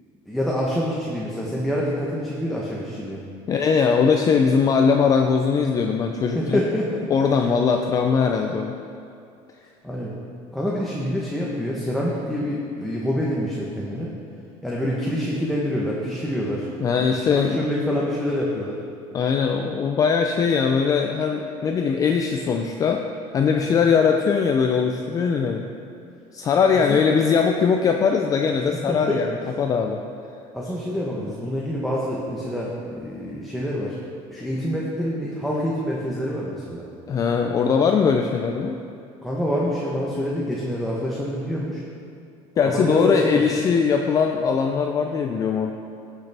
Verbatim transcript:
Ya da ahşap işçiliği mesela. Sen bir ara dikkatini çekiyordu ahşap işçiliği. E ya o da şey bizim mahalle marangozunu izliyordum ben çocukken. Oradan vallahi travma herhalde o. Aynen. Kanka bir de şimdi millet şey yapıyor ya. Seramik diye bir e, hobi edinmişler kendine. Yani böyle kiri şekillendiriyorlar, pişiriyorlar. Yani işte Şarküterlik falan bir şeyler yapıyorlar. aynen o, o bayağı şey ya böyle hem ne bileyim el işi sonuçta. Hem de bir şeyler yaratıyorsun ya böyle oluşturuyorsun ya. Sarar yani öyle Aslında biz yamuk yumuk yaparız da gene de sarar yani kafa dağılır. aslında şey de yapabiliriz. Bununla ilgili bazı mesela e, şeyler var. Şu eğitim merkezleri, halk eğitim merkezleri var mesela. Ha, orada var mı böyle şeyler ya? Kanka varmış ya bana söyledi. Geçenlerde arkadaşlarım gidiyormuş. Ama Gerçi doğru el mesela işi yapılan alanlar var diye biliyorum o.